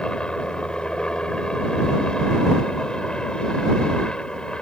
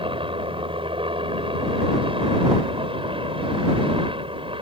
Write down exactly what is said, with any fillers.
(no speech)